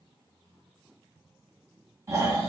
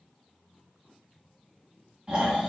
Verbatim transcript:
(no speech)